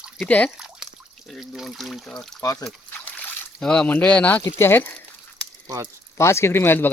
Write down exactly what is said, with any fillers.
किती आहेत? एक दोन तीन चार पाच आहेत. बघा मंडळी आहे ना, किती आहेत? पाच पाच खेकडी मिळाली बघा.